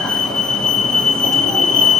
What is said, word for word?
(no speech)